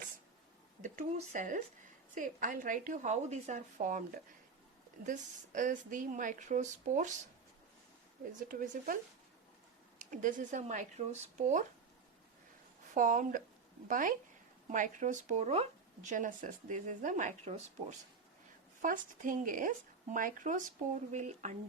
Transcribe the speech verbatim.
The two cells, see, I'll write you how these are formed. This is the microspores. Is it visible? This is a microspore formed by microsporogenesis. This is the microspores. First thing is, microspore will